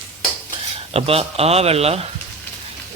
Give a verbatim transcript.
അപ്പോൾ ആ വെള്ള